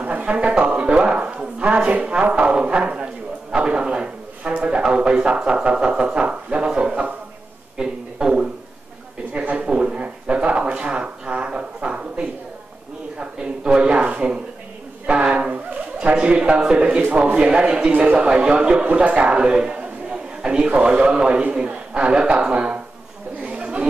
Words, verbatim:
ท่านก็ตอบอีกไปว่าผ้าเช็ดเท้าเต่าของท่านเอาไปทำอะไรท่านก็จะเอาไปสับสับสับสับสับสับแล้วผสมกับเป็นปูนเป็นคล้ายๆปูนนะฮะแล้วก็เอามาฉาบทากับฝากุฏินี่ครับเป็นตัวอย่างแห่งการใช้ชีวิตตามเศรษฐกิจพอเพียงได้จริงๆในสมัยย้อนยุคพุทธกาลเลยอันนี้ขอย้อนรอยนิดนึงอ่าแล้วกลับมา